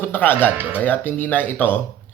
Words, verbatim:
ikot na kaagad, okay? At hindi na ito